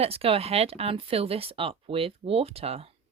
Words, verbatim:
Let's go ahead and fill this up with water.